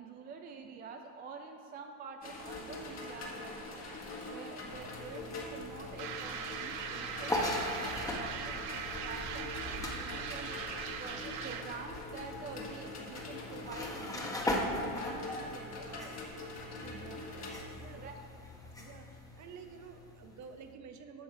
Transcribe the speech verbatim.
rural areas or in some part of urban areas where, where, where there is still not exactly equal opportunity to passion and education, the, the programs that uh, the education provides in these areas are very limited. Yeah, right. Yeah, and like you know, go, like you mentioned about